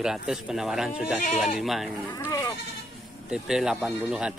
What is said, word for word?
dua ratus penawaran sudah dua puluh lima ini. T B delapan puluh ada.